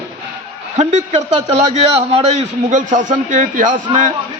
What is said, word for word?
खंडित करता चला गया हमारे इस मुगल शासन के इतिहास में।